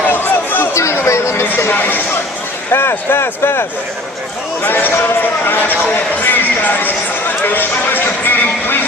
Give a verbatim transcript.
He's doing a Raylan mistake. Pass, pass, pass. Please, guys.